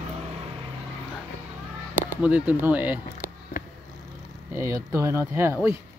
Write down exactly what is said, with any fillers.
một tí từng thôi ê ê tôi nói thế ui